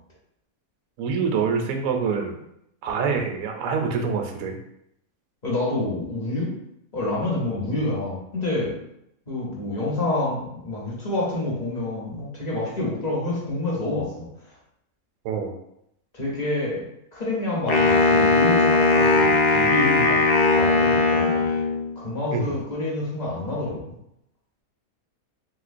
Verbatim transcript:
우유 넣을 생각은 아예, 아예 못했던 것 같은데. 나도 우유? 어, 라면은 뭐 우유야. 근데 그 뭐 영상 막 유튜브 같은 거 보면 막 되게 맛있게 먹더라고. 그래서 궁금해서 먹어봤어. 어, 되게 크리미한 맛이 나고 우유 살짝 비린 맛 나고 막 그 맛을 응. 끓이는 순간 안 나더라고.